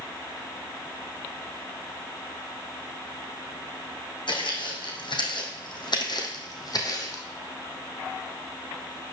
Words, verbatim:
(no speech)